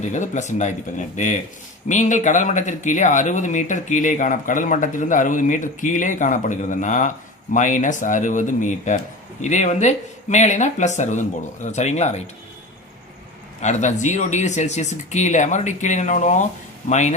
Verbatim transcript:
இருபது பிளஸ் ரெண்டாயிரத்தி பதினெட்டு. மீன்கள் கடல் மட்டத்திற்கு கீழே அறுபது மீட்டர் கீழே காண கடல் மட்டத்திலிருந்து அறுபது மீட்டர் கீழே காணப்படுகிறதுனா மைனஸ் அறுபது மீட்டர். இதே வந்து மேலேனா பிளஸ் அறுபதுன்னு போடுவோம். சரிங்களா? ரைட். அடுத்த ஜீரோ டிகிரி செல்சியஸுக்கு கீழே மறுபடியும் கீழே என்ன பண்ணுவோம்? மைனஸ்